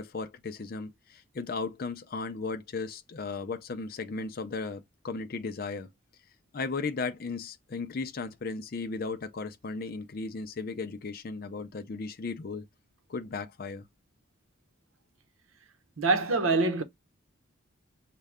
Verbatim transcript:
for criticism if the outcomes aren't what just uh, what some segments of the community desire. I worry that ins- increased transparency without a corresponding increase in civic education about the judiciary role could backfire. That's the valid